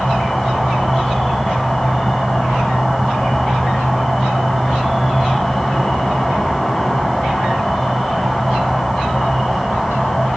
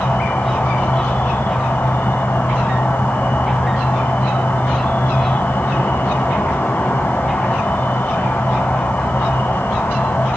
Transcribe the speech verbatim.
(no speech)